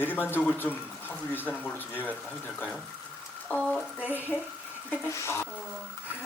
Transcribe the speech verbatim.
대리만족을 좀 하고 계시다는 걸로 좀 이해가 하면 될까요? 어, 네. 아. 어...